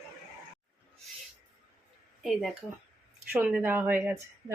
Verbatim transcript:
এই দেখো সন্ধে দেওয়া হয়ে গেছে।